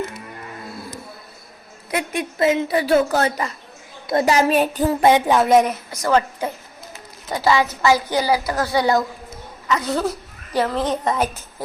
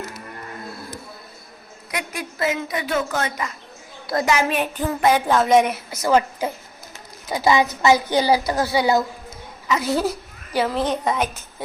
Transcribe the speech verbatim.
ते तिथपर्यंत झोका होता तो आता आम्ही आय थिंक परत लावला रे असं वाटतंय. तर आज पालखी गेला तर कसं लावू आणि जेव्हा मी आय थिंक